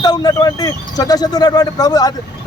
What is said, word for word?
ఉన్నటువంటి శ్రద్ధ ఉన్నటువంటి ప్రభు